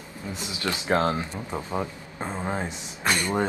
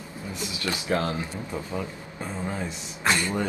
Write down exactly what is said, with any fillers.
This has just gone. What the fuck? Oh, nice. He's lit.